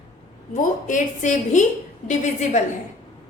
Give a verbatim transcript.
वो एट से भी डिविजिबल है।